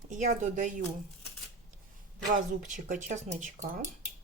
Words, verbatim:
я додаю два зубчика чесничка.